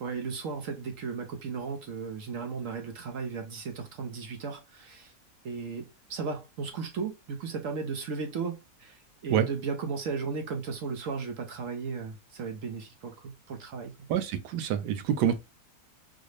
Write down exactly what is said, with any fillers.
Ouais et le soir, en fait, dès que ma copine rentre, heu, généralement, on arrête le travail vers dix-sept heures trente-dix-huit heures et ça va, on se couche tôt, du coup, ça permet de se lever tôt et Ouais. de bien commencer la journée comme de toute façon le soir je vais pas travailler, heu, ça va être bénéfique pour le coup, pour le travail, quoi. Ouais, c'est cool ça et du coup, comment